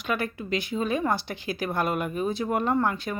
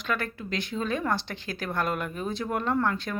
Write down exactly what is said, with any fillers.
মশলাটা একটু বেশি হলে মাছটা খেতে ভালো লাগে। ওই যে বললাম মাংসের